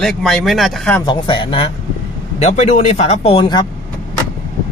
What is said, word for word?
เลขไมล์ไม่น่าจะข้ามสองแสนนะฮะเดี๋ยวไปดูในฝากระโปรงครับ